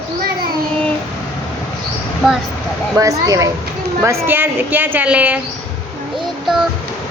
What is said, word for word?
બસ બસ કહેવાય. બસ ક્યાં ક્યાં ચાલે? એ તો